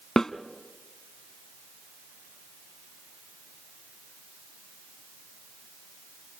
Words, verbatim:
(no speech)